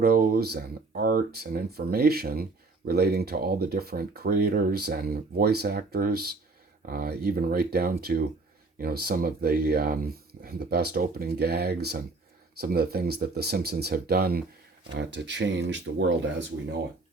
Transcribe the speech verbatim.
photos and art and information relating to all the different creators and voice actors, uh, even right down to, you know, some of the um, the best opening gags and some of the things that The Simpsons have done uh, to change the world as we know it.